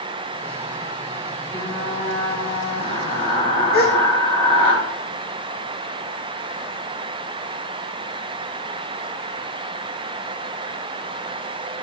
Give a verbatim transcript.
(no speech)